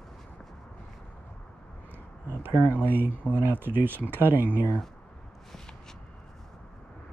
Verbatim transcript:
Apparently, we're going to have to do some cutting here.